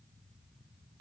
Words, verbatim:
(no speech)